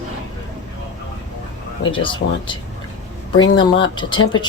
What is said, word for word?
We just want to bring them up to temperature.